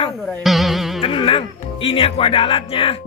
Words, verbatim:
Tenang, ini aku ada alatnya.